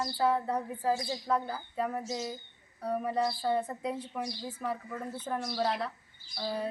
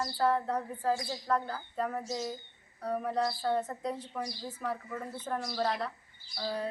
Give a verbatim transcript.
आमचा दहावीचा रिझल्ट लागला, त्यामध्ये मला स सत्त्याऐंशी पॉईंट वीस मार्क पडून दुसरा नंबर आला.